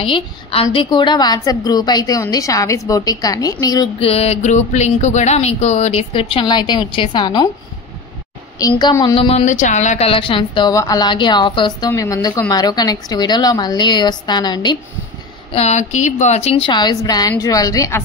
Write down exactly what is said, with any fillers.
అది కూడా WhatsApp group అయితే ఉంది షావీస్ బొటిక్ అని. మీరు గ్రూప్ లింక్ కూడా మీకు డిస్క్రిప్షన్లో అయితే ఇచ్చేసాను. ఇంకా ముందు ముందు చాలా కలెక్షన్స్తో అలాగే ఆఫర్స్తో మీ ముందుకు మరొక నెక్స్ట్ వీడియోలో మళ్ళీ వస్తానండి. Keep watching Shavis brand jewellery.